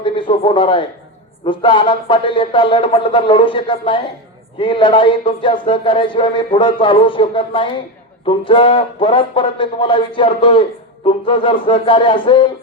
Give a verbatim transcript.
मी सोपवणार आहे. नुसता आनंद पाटील एकटा लढ म्हटलं तर लढू शकत नाही. ही लढाई तुमच्या सहकार्याशिवाय मी पुढे चालवू शकत नाही. तुमचं परत परत मी तुम्हाला विचारतोय, तुमचं जर सहकार्य असेल